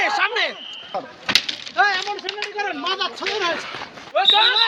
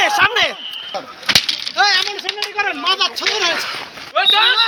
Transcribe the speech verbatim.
সামনে এমন সামনে করেন মাজা ছড়ে